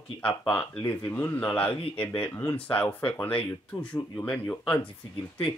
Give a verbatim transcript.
qui a pas levé moun dans la rue, et ben moun ça yo fait connaît yo toujours yo même yo en difficulté